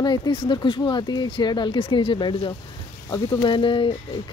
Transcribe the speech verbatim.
ना इतनी सुंदर खुशबू आती है, एक चेयर डाल के इसके नीचे बैठ जाओ। अभी तो मैंने